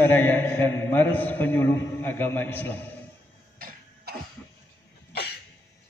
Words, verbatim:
Raya dan Mars Penyuluh Agama Islam.